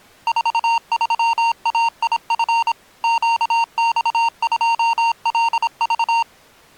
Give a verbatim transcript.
(no speech)